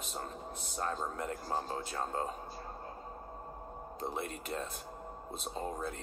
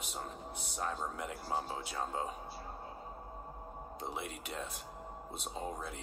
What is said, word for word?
Some cybernetic mumbo-jumbo. But Lady Death was already